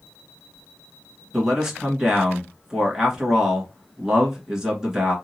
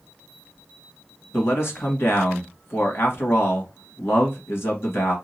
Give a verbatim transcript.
So let us come down, for after all, love is of the vow.